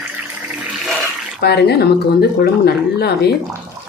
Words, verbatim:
பாருங்கள், நமக்கு வந்து குழம்பு நல்லாவே